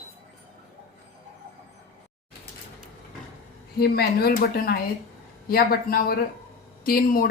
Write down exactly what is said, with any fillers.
हे manual button आहेत. या बटनावर तीन मोड